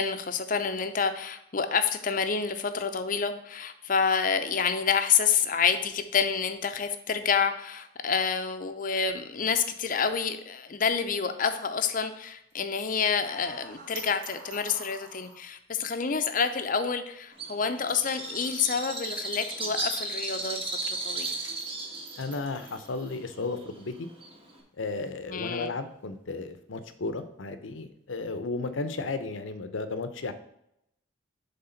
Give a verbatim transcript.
خاصة إن أنت وقّفت تمارين لفترة طويلة، فيعني ده إحساس عادي جدًا إن أنت خايف ترجع، آآ وناس كتير أوي ده اللي بيوقّفها أصلًا إن هي آآ ترجع ت تمارس الرياضة تاني. بس خلّيني أسألك الأول، هو أنت أصلًا إيه السبب اللي خلّاك توقّف الرياضة لفترة طويلة؟ أنا حصل لي إصابة في ركبتي آآ وأنا إمم. بالعب، كنت في ماتش كورة عادي، آآ وما كانش عادي يعني م ده ده ماتش